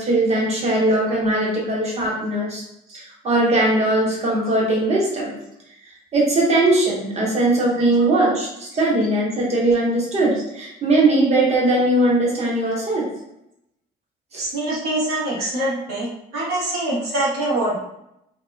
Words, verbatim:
than Sherlock analytical sharpness or Gandalf's comforting wisdom. It's a tension, a sense of being watched, studied, and subtly understood, maybe better than you understand yourself. Snape is an excellent pick, and I see exactly what